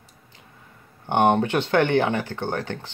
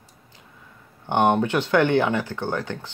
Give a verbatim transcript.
um, which is fairly unethical, I think.